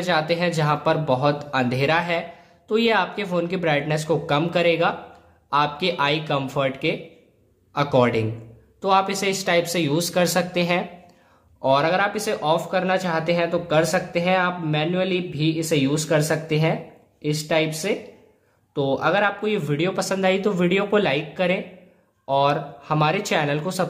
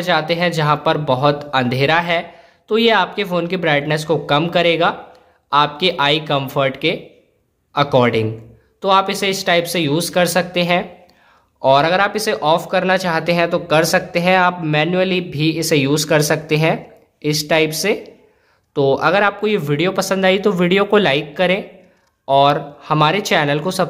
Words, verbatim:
चाहते हैं जहां पर बहुत अंधेरा है तो ये आपके फ़ोन की ब्राइटनेस को कम करेगा आपके आई कंफर्ट के अकॉर्डिंग। तो आप इसे इस टाइप से यूज़ कर सकते हैं। और अगर आप इसे ऑफ करना चाहते हैं तो कर सकते हैं, आप मैन्युअली भी इसे यूज़ कर सकते हैं इस टाइप से। तो अगर आपको ये वीडियो पसंद आई तो वीडियो को लाइक करें और हमारे चैनल को सब्सक्राइब